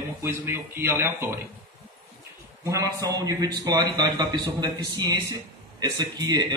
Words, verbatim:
é uma coisa meio que aleatória. Com relação ao nível de escolaridade da pessoa com deficiência, essa aqui é